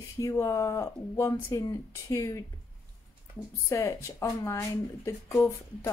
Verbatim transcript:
If you are wanting to search online the gov dot